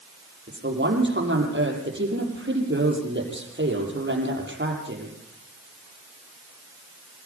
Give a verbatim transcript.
It's the one tongue on earth that even a pretty girl's lips fail to render attractive.